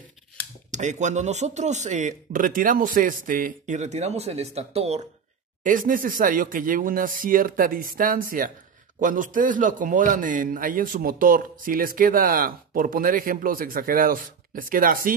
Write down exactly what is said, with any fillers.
eh, cuando nosotros eh, retiramos este y retiramos el estator, es necesario que lleve una cierta distancia. Cuando ustedes lo acomodan en, ahí en su motor, si les queda, por poner ejemplos exagerados, les queda así,